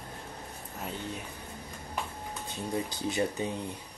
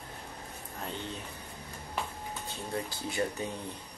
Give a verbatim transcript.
Aí, vindo aqui já tem